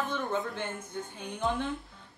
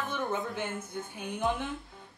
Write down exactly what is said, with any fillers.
Little rubber bands just hanging on them,